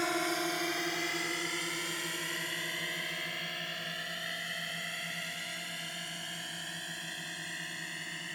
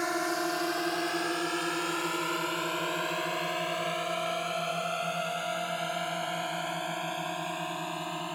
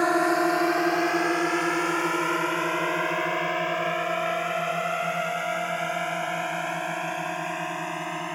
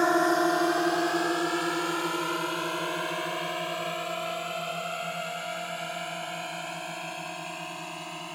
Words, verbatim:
(no speech)